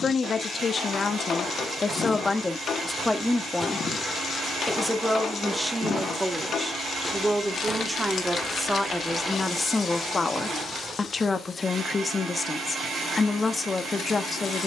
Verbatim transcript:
ferny vegetation around him, though so abundant, was quite uniform. It was a grove of machine-made foliage, a world of green triangles with saw edges and not a single flower. Wrapped her up with her increasing distance, and the rustle of her dress over the